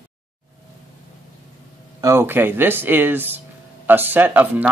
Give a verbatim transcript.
Okay, this is a set of nine